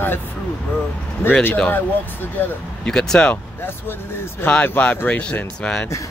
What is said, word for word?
High fruit, bro. Really though. Walks together. You could tell. That's what it is. Man. High vibrations, man.